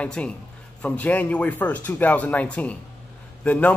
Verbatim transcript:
nineteen. From January first, two thousand nineteen. The number